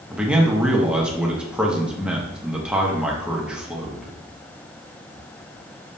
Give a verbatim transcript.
I began to realize what its presence meant, and the tide of my courage flowed.